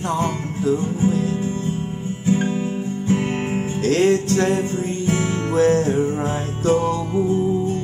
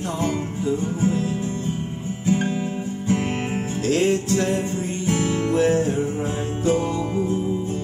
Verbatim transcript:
on the wind. It's everywhere I go.